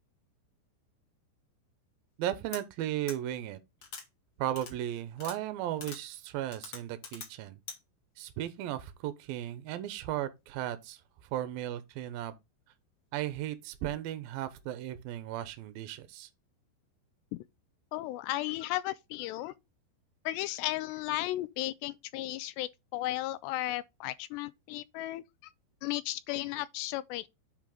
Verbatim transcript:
Definitely wing it. Probably why I'm always stressed in the kitchen. Speaking of cooking, any shortcuts for meal cleanup? I hate spending half the evening washing dishes. Oh, I have a few. First, I line baking trays with foil or parchment paper. Makes cleanup super.